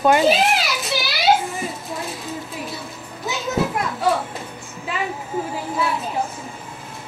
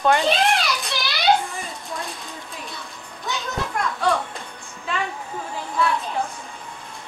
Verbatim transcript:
Corn. Yeah, fish! Wait, who's it from? Oh, that's who they got.